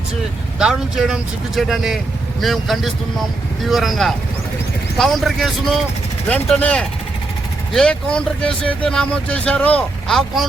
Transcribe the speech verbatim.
దాడులు చేయడం సిగ్గుచేటని మేము ఖండిస్తున్నాం తీవ్రంగా. కౌంటర్ కేసును వెంటనే ఏ కౌంటర్ కేసు అయితే నమోదు చేశారో ఆ కౌంటర్